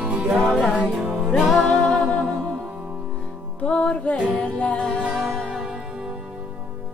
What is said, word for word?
Y ahora lloro por verla.